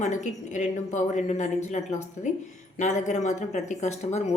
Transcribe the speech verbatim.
మనకి రెండు పావు రెండున్నర ఇంచులు అట్లా వస్తుంది. నా దగ్గర మాత్రం ప్రతి కస్టమర్